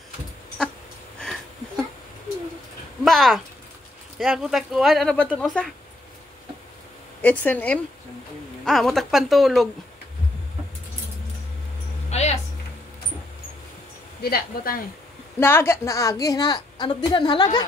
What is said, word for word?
Ba? Kaya ako takuan. Ano ba ito usa? H and M? Ah, mutak pantulog. Ayos. Dida, butang eh. Naaga, naagi, na, ano din ang halaga?